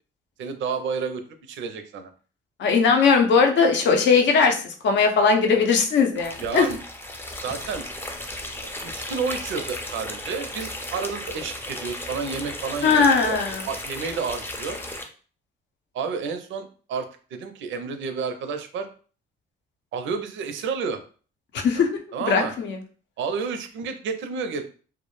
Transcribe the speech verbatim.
Seni dağa bayıra götürüp içirecek sana. Ay inanmıyorum. Bu arada şu şeye girersiniz. Komaya falan girebilirsiniz yani. Ya zaten üç gün o içiyordu sadece. Biz arada eşlik ediyoruz falan, yemek falan yiyoruz. Yemeği de artırıyor. Abi en son artık dedim ki Emre diye bir arkadaş var. Alıyor bizi esir alıyor. Tamam mı? Bırakmayayım. Alıyor üç gün get getirmiyor geri.